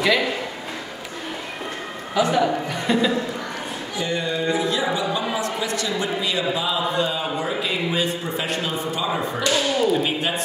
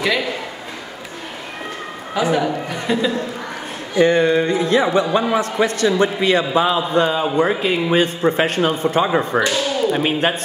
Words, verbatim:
Okay? How's um, that? Uh, yeah, well, one last question would be about the working with professional photographers. Oh. I mean, that's